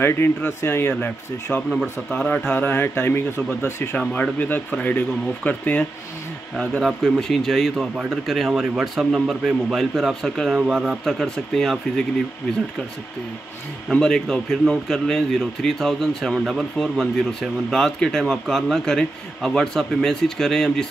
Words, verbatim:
Right interest से आए या लेफ़्ट से। शॉप नंबर सतारह अठारह है। टाइमिंग है सुबह दस से शाम आठ बजे तक। फ्राइडे को मूव करते हैं। अगर आपको ये मशीन चाहिए तो आप ऑर्डर करें। हमारे व्हाट्सअप नंबर पे मोबाइल पर आप रब्ता कर सकते हैं, आप फिज़िकली विज़िट कर सकते हैं। नंबर एक दफ़ा फिर नोट कर लें, zero three thousand seven double four one zero seven. रात के टाइम आप कॉल ना करें, आप व्हाट्सअप पे मैसेज करें। हम जिस